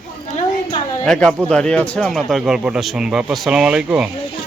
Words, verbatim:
এক আপু দাঁড়িয়ে আছে, আমরা তার গল্পটা শুনবো। আপু আসসালামু আলাইকুম।